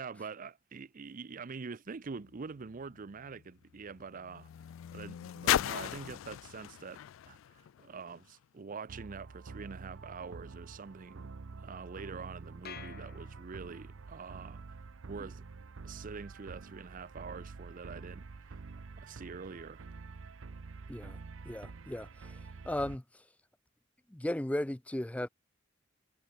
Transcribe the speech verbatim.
Yeah, but uh, I mean, you would think it would would have been more dramatic. Yeah, but uh, I, I didn't get that sense that uh, watching that for three and a half hours, there's something uh, later on in the movie that was really uh, worth sitting through that three and a half hours for that I didn't see earlier. Yeah, yeah, yeah. Um, getting ready to have